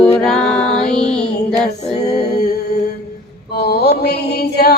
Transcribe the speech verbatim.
बुराई दस ओ में जा